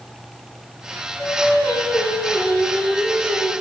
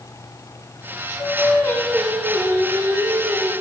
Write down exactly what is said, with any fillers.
(no speech)